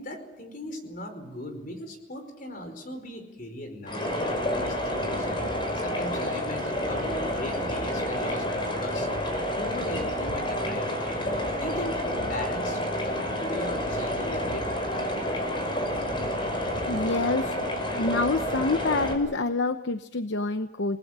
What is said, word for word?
That thinking is not good because sport can also be a career now in today's generation. Sometimes women want to break various rules because they know their romantic life. Do you think parents today observe their kids more? Yes, now some parents allow kids to join coaching